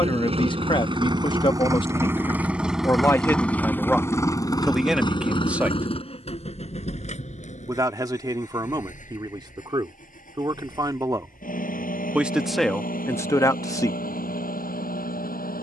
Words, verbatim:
corner of these craft to be pushed up almost eight, or lie hidden behind a rock, till the enemy came in sight. Without hesitating for a moment, he released the crew, who were confined below, hoisted sail, and stood out to sea.